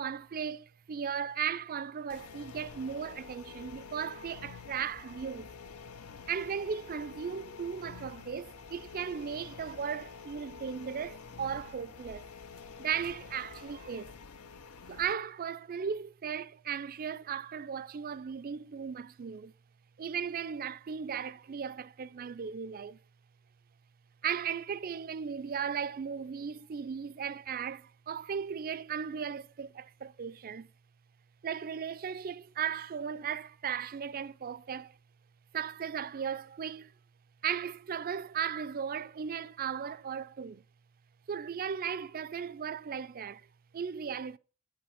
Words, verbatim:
conflict, fear, and controversy get more attention because they attract views. And when we consume too much of this, it can make the world feel dangerous or hopeless than it actually is. So I've personally felt anxious after watching or reading too much news, even when nothing directly affected my daily life. And entertainment media like movies, series, and ads often create unrealistic expectations. Like relationships are shown as passionate and perfect, success appears quick, and struggles are resolved in an hour or two. So real life doesn't work like that. In reality,